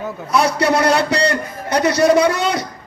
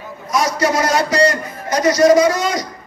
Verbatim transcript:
আজকে মনে রাখবেন এদেশের মানুষ